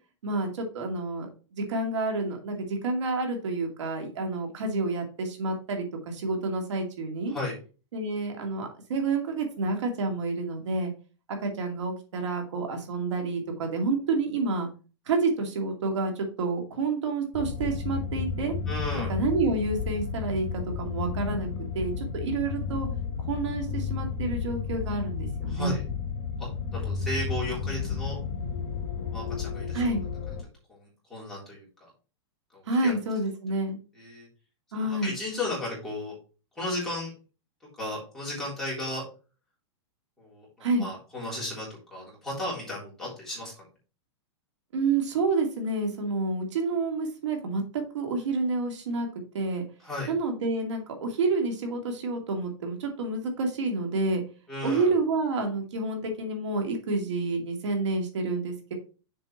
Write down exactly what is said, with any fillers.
まあ、ちょっとあの、時間があるのなんか時間があるというか、いあの、家事をやってしまったりとか、仕事の最中に。はい。で、あの、生後よんかげつの赤ちゃんもいるので、赤ちゃんが起きたら、こう遊んだりとかで、ほんとに今、家事と仕事がちょっと混沌としてしまっていて、うーん。なんか何を優先したらいいかとかも分からなくて、ちょっと色々と混乱してしまっている状況があるんですよね。はい。あ、なるほど。生後よんかげつの、ま、赤ちゃんがいる状はい。態の中でちょっとこん混乱というか、が起きはい、そうやすくしまってる。ですね。ええ、そのなんかはい。いちにちの中でこう、この時間とか、この時間帯がこう、なんか、はい。まあ、混乱してしまうとか、なんかパターンみたいなものってあったりしますかね？うん、そうですね。その、うちの娘が全くお昼寝をしなくて、はい。なので、なんかお昼に仕事しようと思ってもちょっと難しいので、おうーん。昼はあの、基本的にもう育児に専念してるんですけ